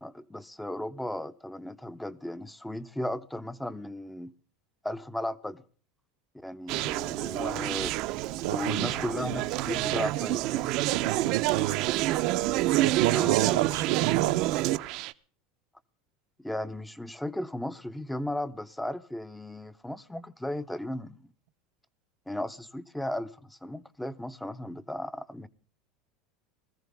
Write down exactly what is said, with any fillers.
آه، بس أوروبا تبنتها بجد، يعني السويد فيها أكتر مثلا من ألف ملعب بدل يعني. و... والناس كلها هناك في الصيف بتلعب بدل. في مصر اه في كام ملعب. يعني مش مش فاكر في مصر في كام ملعب، بس عارف يعني في مصر ممكن تلاقي تقريبا، يعني أصل السويد فيها ألف مثلا، ممكن تلاقي في مصر مثلا بتاع